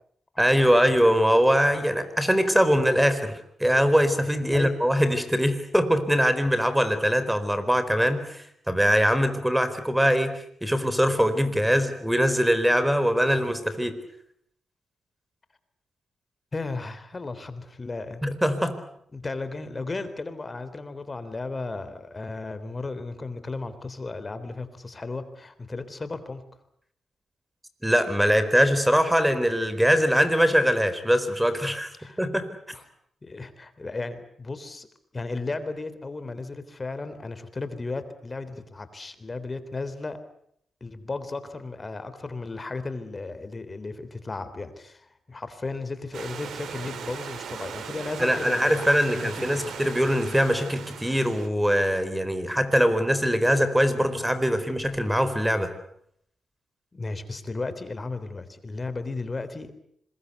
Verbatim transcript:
ايوه ايوه، ما هو يعني عشان يكسبوا من الاخر، يعني هو يستفيد ايه لما ايوه واحد يشتريه واتنين قاعدين بيلعبوا، ولا ثلاثة ولا أربعة كمان. طب يا يا عم انتوا كل واحد فيكم بقى ايه يشوف له صرفة ويجيب جهاز وينزل اللعبة وابقى انا المستفيد. إيه، يلا الحمد لله. انت لو جينا لو جينا نتكلم بقى، انا عايز اتكلم معاك برضه عن اللعبه. آه بمره كنا بنتكلم عن القصص، الالعاب اللي فيها قصص حلوه. انت لعبت سايبر بانك؟ لا ما لعبتهاش الصراحة، لأن الجهاز اللي عندي ما شغلهاش، بس مش أكتر. لا يعني بص، يعني اللعبه ديت اول ما نزلت فعلا انا شفت لها فيديوهات. اللعبه دي ما بتتلعبش، اللعبه ديت نازله الباجز اكتر من- آه، اكتر من الحاجات اللي اللي اللي بتتلعب يعني. حرفيا نزلت فيها نزلت فيها كميه باجز مش طبيعيه. المفروض هي نازله أنا أنا عارف فعلا إن كان في ناس كتير بيقولوا إن فيها مشاكل كتير، ويعني حتى لو الناس اللي جهازها كويس برضه ساعات بيبقى في مشاكل معاهم في اللعبة. ماشي. بس دلوقتي العبها، دلوقتي اللعبة دي دلوقتي